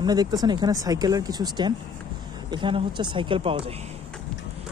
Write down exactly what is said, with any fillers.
আপনি দেখতেছেন এখানে সাইকেলের কিছু স্ট্যান্ড, এখানে হচ্ছে সাইকেল পাওয়া যায়।